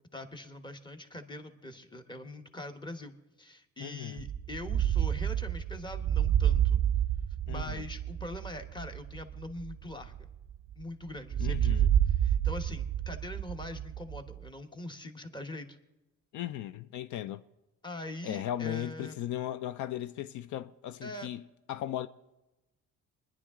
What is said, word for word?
Eu tava pesquisando bastante, cadeira no, é muito caro no Brasil. E Uhum. eu sou relativamente pesado, não tanto, Uhum. mas o problema é, cara, eu tenho a bunda muito larga. Muito grande, sempre tive. Uhum. Então, assim, cadeiras normais me incomodam. Eu não consigo sentar direito. Uhum. Eu entendo. É, Aí, realmente é, precisa de uma, de uma cadeira específica, assim, é, que acomode.